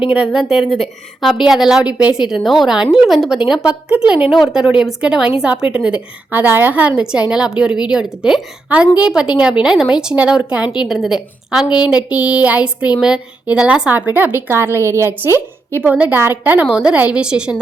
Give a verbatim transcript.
அப்படிங்கிறது தான் தெரிஞ்சது. அப்படியே அதெல்லாம் அப்படி பேசிகிட்டு இருந்தோம். ஒரு அணில் வந்து பார்த்திங்கன்னா பக்கத்தில் நின்று ஒருத்தருடைய பிஸ்கட்டை வாங்கி சாப்பிட்டுட்டு இருந்தது. அது அழகாக இருந்துச்சு. அதனால் அப்படியே ஒரு வீடியோ எடுத்துகிட்டு அங்கேயே பார்த்திங்க அப்படின்னா இந்த மாதிரி சின்னதாக ஒரு கேன்டீன் இருந்தது. அங்கேயே இந்த டீ, ஐஸ்கிரீமு இதெல்லாம் சாப்பிட்டுட்டு அப்படியே காரில் ஏறியாச்சு. இப்போ வந்து டேரெக்டாக நம்ம வந்து ரயில்வே ஸ்டேஷன்